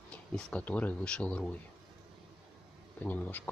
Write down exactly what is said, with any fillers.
из которой вышел рой понемножку.